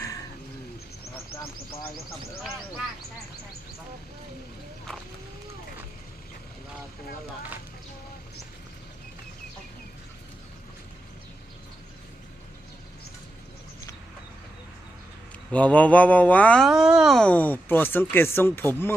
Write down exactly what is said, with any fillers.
ตามสบายนะครับลาตัวละว้าวว้าวว้าวโปรดสังเกตทรงผม